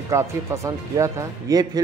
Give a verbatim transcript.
काफ़ी पसंद किया था। ये फिल्म